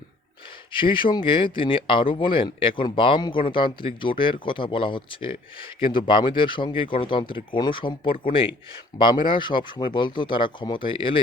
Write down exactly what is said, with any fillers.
সেই সঙ্গে তিনি আরও বলেন, এখন বাম গণতান্ত্রিক জোটের কথা বলা হচ্ছে, কিন্তু বামেদের সঙ্গে গণতন্ত্রের কোনো সম্পর্ক নেই। বামেরা সবসময় বলতো তারা ক্ষমতায় এলে